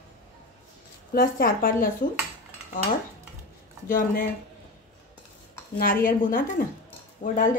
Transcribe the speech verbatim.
plus चार पांच लहसुन और जो हमने नारियल भुना था ना वो डाल